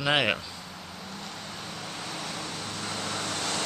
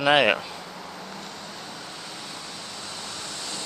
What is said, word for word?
No.